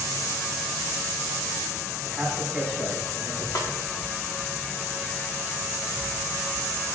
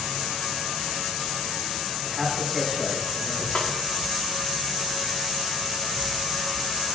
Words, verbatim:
Half the first right.